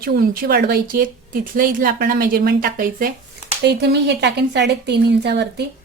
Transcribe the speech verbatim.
उंची वाढवायची आहे, तिथलं इथलं आपल्याला मेजरमेंट टाकायचं आहे. तर इथे मी हे टाकेन साडेतीन इंचावरती.